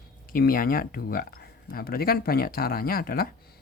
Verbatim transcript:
kimianya dua. Nah, berarti kan banyak caranya adalah